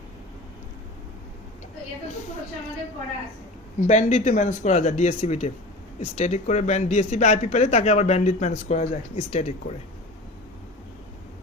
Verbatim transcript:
ব্যান্ডউইথে manage করা যায় ডিএসসিবিতে static করে ব্যান্ড ডিএসসিবি আইপি পেলে তাকে আবার ব্যান্ডউইথ ম্যানেজ করা যায় স্ট্যাটিক করে